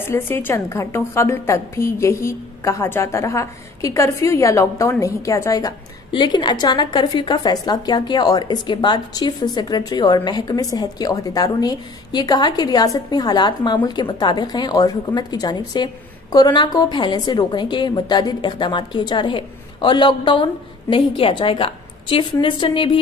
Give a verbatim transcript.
फैसले से चंद घंटों कबल तक भी यही कहा जाता रहा कि कर्फ्यू या लॉकडाउन नहीं किया जाएगा, लेकिन अचानक कर्फ्यू का फैसला किया गया और इसके बाद चीफ सेक्रेटरी और महकमे सेहत के ओहदेदारों ने ये कहा कि रियासत में हालात मामूल के मुताबिक हैं और हुकूमत की जानिब से कोरोना को फैलने से रोकने के मुतअद्दिद इक़दाम किए जा रहे और लॉकडाउन नहीं किया जाएगा। चीफ मिनिस्टर ने भी